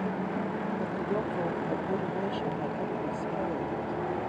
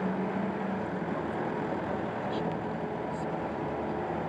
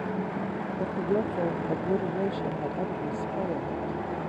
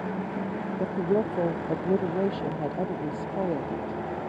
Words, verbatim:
But the willful obliteration had utterly spoiled it.